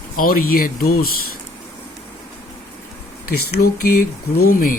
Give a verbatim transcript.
और यह दोष क्रिस्टलों के गुणों में